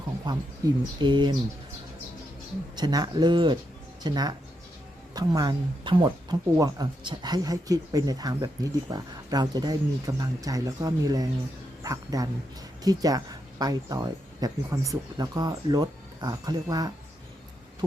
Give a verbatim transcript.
ของความอิ่มเอมชนะเลิศชนะทั้งมันทั้งหมดทั้งปวงเออให้ให้คิดไปในทางแบบนี้ดีกว่าเราจะได้มีกำลังใจแล้วก็มีแรงผลักดันที่จะไปต่อแบบมีความสุขแล้วก็ลดเขาเรียกว่า